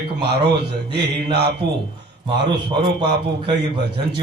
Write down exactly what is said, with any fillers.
એક મારો દેહી ના આપું, મારું સ્વરૂપ આપું કે ભજન